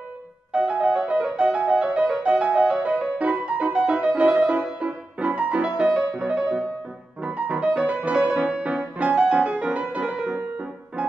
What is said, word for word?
(no speech)